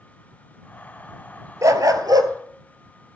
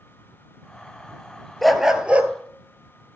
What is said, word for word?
(no speech)